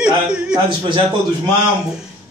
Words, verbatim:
a despejar todos os mambo.